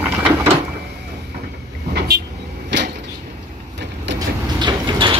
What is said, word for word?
(no speech)